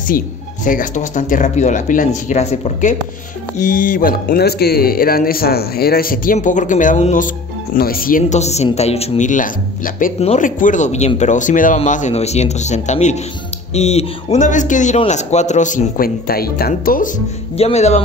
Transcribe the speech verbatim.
Sí, se gastó bastante rápido la pila, ni siquiera sé por qué. Y bueno, una vez que eran esa, era ese tiempo, creo que me daba unos novecientos sesenta y ocho mil la, la P E T. No recuerdo bien, pero sí me daba más de novecientos sesenta mil. Y una vez que dieron las cuatro cincuenta y tantos, ya me daba